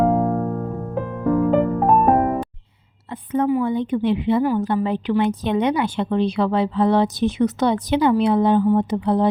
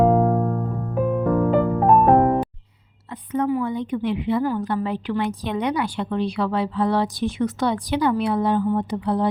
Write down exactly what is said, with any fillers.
আসসালামু আলাইকুম everyone, welcome back to my channel. আশা করি সবাই ভালো আছেন, সুস্থ আছেন। আমি আল্লাহর রহমতে ভালো আছি।